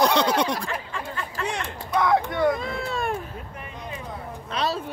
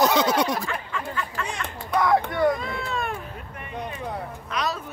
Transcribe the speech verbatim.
Oh, my goodness.